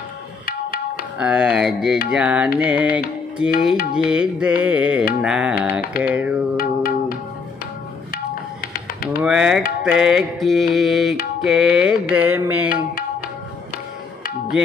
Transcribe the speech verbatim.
आज जाने की जिद ना करूं, वक्त की कैद में